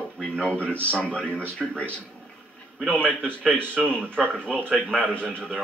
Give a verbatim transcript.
We know that it's somebody in the street racing. We don't make this case soon, the truckers will take matters into their